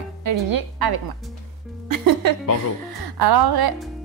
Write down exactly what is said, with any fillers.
Olivier avec moi. Bonjour. Alors,